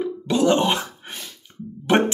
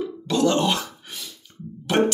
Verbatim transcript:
below. But